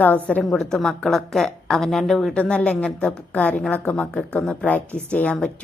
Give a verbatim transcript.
അവസരം കൊടുത്ത് മക്കളൊക്കെ അവനവൻ്റെ വീട്ടിൽ നിന്നല്ല ഇങ്ങനത്തെ കാര്യങ്ങളൊക്കെ മക്കൾക്കൊന്ന് പ്രാക്ടീസ് ചെയ്യാൻ പറ്റും.